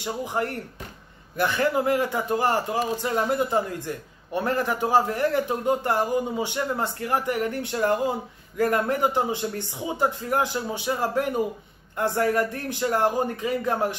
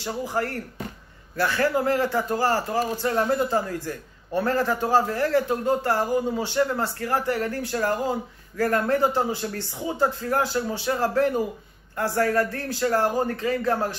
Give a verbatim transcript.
נשארו חיים. לכן אומרת התורה, התורה רוצה ללמד אותנו את זה. אומרת התורה, ואלה תולדות אהרון ומשה, ומזכירת הילדים של אהרון, ללמד אותנו שבזכות התפילה של משה רבנו, אז הילדים של אהרון נקראים גם על